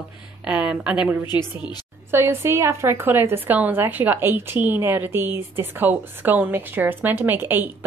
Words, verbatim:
um, and then we'll reduce the heat. So you'll see after I cut out the scones, I actually got eighteen out of these, this scone mixture. It's meant to make eight, but